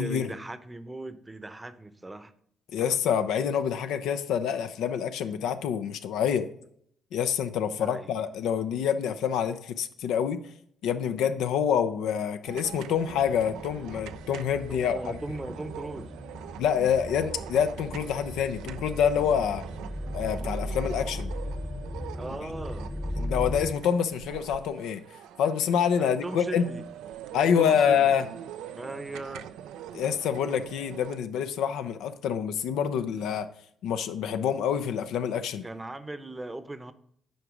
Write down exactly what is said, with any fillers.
بيضحكني موت، بيضحكني بصراحة. يا اسطى بعيد ان هو بيضحكك يا اسطى، لا الافلام الاكشن بتاعته مش طبيعيه. يا اسطى انت لو ده اتفرجت حقيقي. على، لو ليه يا ابني افلام على نتفليكس كتير قوي يا ابني بجد. هو وكان اسمه توم حاجه، توم توم هيردي او آه، حاجه. توم توم كروز. لا يا يا يا توم كروز ده حد تاني. توم كروز ده اللي هو آه، بتاع الافلام الاكشن. اه. ده هو ده اسمه توم بس مش فاكر بصراحه توم ايه. خلاص بس ما علينا. آه، توم شيلبي. ايوه. توم شيلبي. ايوه. يا اسطى بقول لك ايه، ده بالنسبه لي بصراحه من اكتر الممثلين برضو اللي مش بحبهم قوي في الافلام الاكشن. كان عامل اوبن